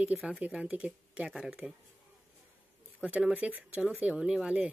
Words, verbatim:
कि फ्रांस की क्रांति के क्या कारण थे। क्वेश्चन नंबर सिक्स, चनों से होने वाले